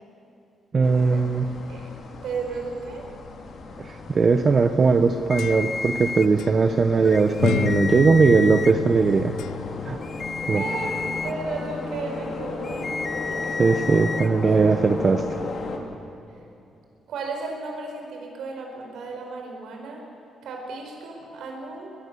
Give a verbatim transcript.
Mm, debe sonar como algo español, porque pues dice nacionalidad española. Yo digo Miguel López Alegría. No, sí, sí, también lo acertaste. ¿Cuál es el nombre científico de la planta de la marihuana? Capistrum annuum,